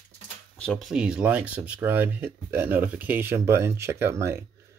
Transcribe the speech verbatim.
So please like, subscribe, hit that notification button. Check out my